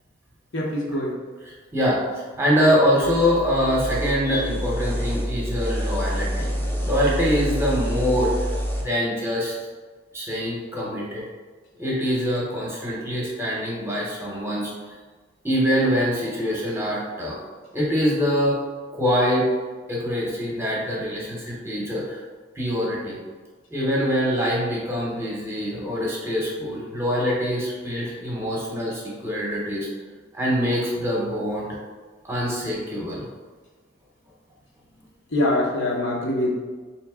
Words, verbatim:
Yeah, please go ahead. Yeah, and uh, also uh, second important thing is uh, loyalty. Loyalty is the more than just saying committed. It is uh, constantly standing by someone's even when situations are tough. It is the quiet accuracy that the relationship is a purity. Even when life becomes busy or stressful, loyalty builds emotional securities and makes the bond unshakable. Yeah, yeah, I'm agree with